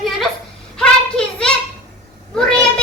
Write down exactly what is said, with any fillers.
yapıyoruz. Herkese buraya